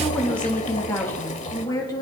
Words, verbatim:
We're using the kindergarten. Where do